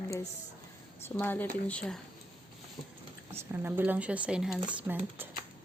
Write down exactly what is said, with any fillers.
Guys, sumali rin siya. So, nabilang siya sa enhancement.